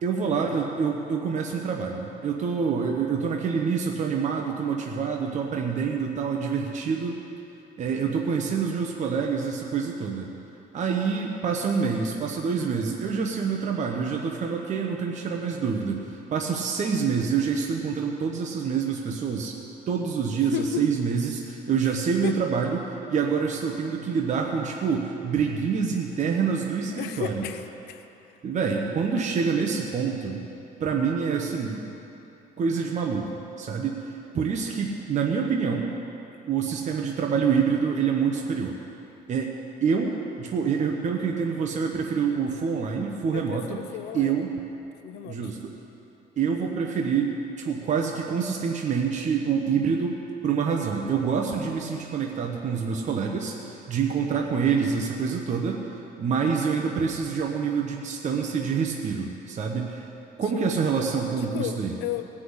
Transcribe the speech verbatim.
Eu vou lá, eu, eu, eu começo um trabalho. Eu tô, eu, eu tô naquele início, eu tô animado, tô motivado, tô aprendendo, tal, é divertido. É, eu tô conhecendo os meus colegas, essa coisa toda. Aí passa um mês, passa dois meses, eu já sei o meu trabalho, eu já tô ficando ok, não tenho que tirar mais dúvida. Passam seis meses, eu já estou encontrando todas essas mesmas pessoas, todos os dias há seis meses, eu já sei o meu trabalho e agora eu estou tendo que lidar com, tipo, briguinhas internas do escritório. Véi, quando chega nesse ponto, pra mim é assim, coisa de maluco, sabe? Por isso que, na minha opinião, o sistema de trabalho híbrido, ele é muito superior. É, eu, tipo, eu, pelo que eu entendo, você vai preferir o full online, full remoto. Eu, justo, eu vou preferir, tipo, quase que consistentemente o híbrido por uma razão. Eu gosto de me sentir conectado com os meus colegas, de encontrar com eles, essa coisa toda, mas eu ainda preciso de algum nível de distância e de respiro, sabe? Como que é a sua relação com isso daí? Eu,